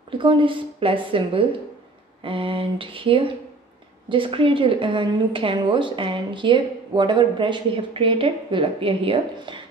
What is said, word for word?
click on this plus symbol, and here just create a, a new canvas, and here whatever brush we have created will appear here.